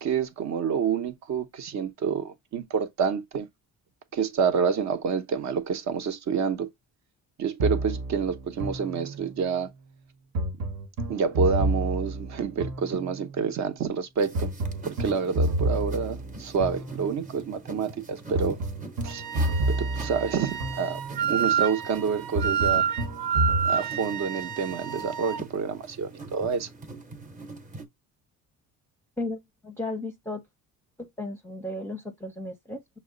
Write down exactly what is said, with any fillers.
que es como lo único que siento importante que está relacionado con el tema de lo que estamos estudiando. Yo espero pues que en los próximos semestres ya, ya podamos ver cosas más interesantes al respecto, porque la verdad por ahora suave, lo único es matemáticas, pero, pero tú sabes, uh, uno está buscando ver cosas ya a fondo en el tema del desarrollo, programación y todo eso. Pero ¿ya has visto tu pensum de los otros semestres?